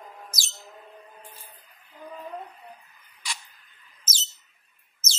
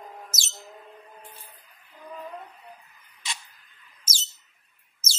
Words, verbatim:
(no speech)